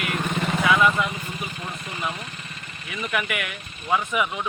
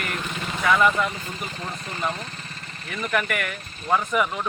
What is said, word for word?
చాలాసార్లు గుంతలు పూడుస్తున్నాము. ఎందుకంటే వరుస రోడ్డు